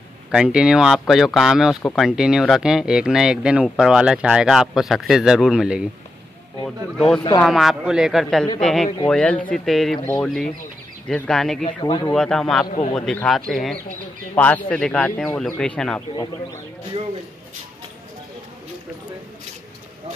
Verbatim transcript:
Continue आपका जो काम है उसको कंटिन्यू रखें, एक न एक दिन ऊपर वाला चाहेगा आपको सक्सेस ज़रूर मिलेगी। तो दोस्तों हम आपको लेकर चलते हैं कोयल सी तेरी बोली, जिस गाने की शूट हुआ था हम आपको वो दिखाते हैं, पास से दिखाते हैं वो लोकेशन आपको।